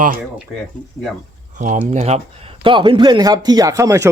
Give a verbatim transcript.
โอเคเยี่ยมหอมนะครับก็เพื่อนๆนะครับที่อยากเข้ามาชม